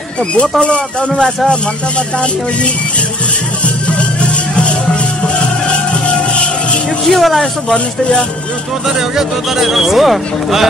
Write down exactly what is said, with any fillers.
बोतल अटाउनु भएको छ भन्छ बच्चा त्योजी यो के होला यसो भन्नुस् त यहाँ यो तोतरे हो क्या तोतरे हो